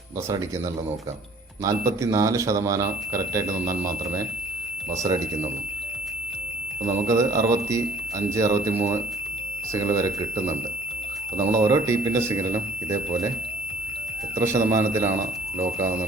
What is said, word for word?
ബസറടിക്കുന്നുള്ളൂ നോക്കാം. നാൽപ്പത്തി നാല് ശതമാനം കറക്റ്റായിട്ട് നിന്നാൽ മാത്രമേ ബസറടിക്കുന്നുള്ളൂ. അപ്പോൾ നമുക്കത് അറുപത്തി അഞ്ച് അറുപത്തി മൂന്ന് സിഗ്നൽ വരെ കിട്ടുന്നുണ്ട്. അപ്പോൾ നമ്മൾ ഓരോ ടീപ്പിൻ്റെ സിഗ്നലും ഇതേപോലെ എത്ര ശതമാനത്തിലാണ് ലോക്കാകുന്നത്